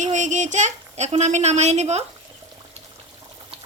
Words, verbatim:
হয়ে গিয়েছে, এখন আমি নামাই নিব।